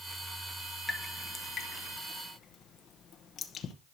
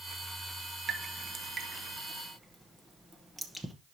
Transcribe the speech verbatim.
(no speech)